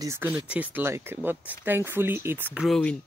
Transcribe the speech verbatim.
it's gonna taste like, but thankfully it's growing.